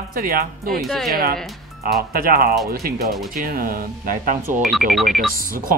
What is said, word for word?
这里啊，录影时间啊。好，大家好，我是 Tim 哥，我今天呢来当做一个我的实况